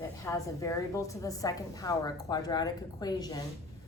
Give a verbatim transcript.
that has a variable to the second power, a quadratic equation,